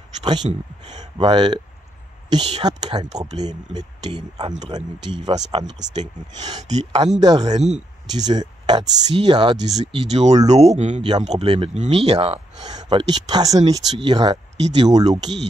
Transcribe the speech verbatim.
sprechen, weil ich habe kein Problem mit den anderen, die was anderes denken. Die anderen, diese Erzieher, diese Ideologen, die haben ein Problem mit mir, weil ich passe nicht zu ihrer Ideologie.